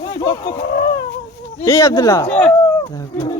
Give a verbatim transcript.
এই আব্দুল্লাহ